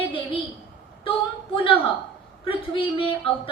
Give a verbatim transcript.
देवी तुम पुनः पृथ्वी में अवतार